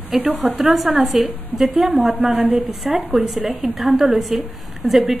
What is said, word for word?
এটো সতেৰ চন আছিল যেতিয়া মহাত্মা গান্ধীয়ে ডিসাইড কৰিছিল সিদ্ধান্ত লৈছিল যে